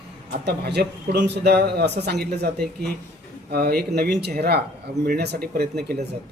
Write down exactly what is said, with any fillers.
आता भाजपकडून सुद्धा असं सांगितलं जाते की एक नवीन चेहरा मिळण्यासाठी प्रयत्न केला जातो.